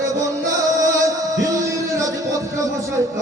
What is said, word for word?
দিল্লির রাজপথটা ভাষায়